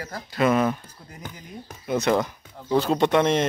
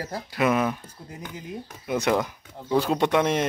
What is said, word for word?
था हाँ उसको देने के लिए। अच्छा अब उसको पता नहीं है